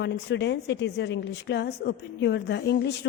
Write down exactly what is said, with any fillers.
Morning students, it is your English class. Open your the English